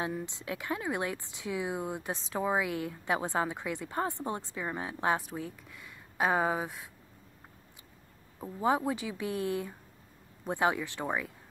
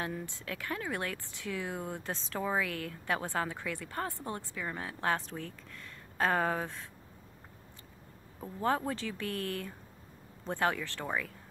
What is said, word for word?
And it kind of relates to the story that was on the Crazy Possible experiment last week of what would you be without your story?